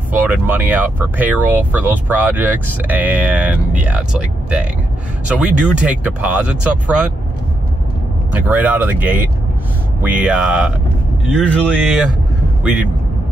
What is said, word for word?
floated money out for payroll for those projects, and yeah, it's like, dang. So we do take deposits up front, like right out of the gate. We uh, usually, we